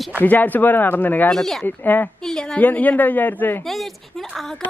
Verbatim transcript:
വിചാരിച്ച പോലെ നടന്നിന് കാരണം എന്താ വിചാരിച്ചേ?